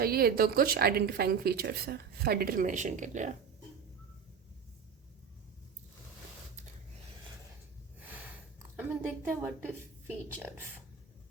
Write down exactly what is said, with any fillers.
तो ये तो कुछ आइडेंटिफाइंग फीचर्स है फैट डिटर्मिनेशन के लिए। हमें देखते हैं व्हाट इज फीचर्स।